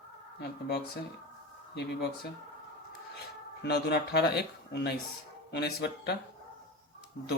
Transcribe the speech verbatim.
यहाँ पे बॉक्स है, ये भी बॉक्स है। नौ दूना अठारह, एक उन्नीस, उन्नीस बट्टा दो।